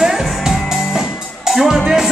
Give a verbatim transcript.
You want to dance?